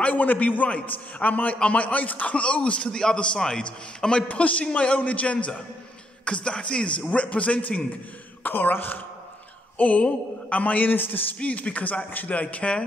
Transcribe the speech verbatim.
I want to be right. Am I, are my eyes closed to the other side? Am I pushing my own agenda? Because that is representing Korach. Or am I in this dispute because actually I care?